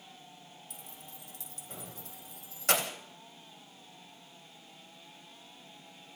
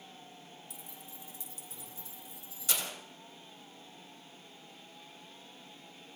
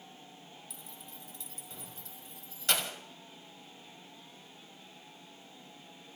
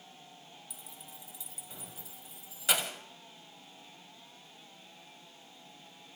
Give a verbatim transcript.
(no speech)